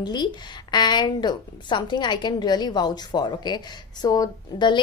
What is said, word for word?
and something I can really vouch for. Okay, so the link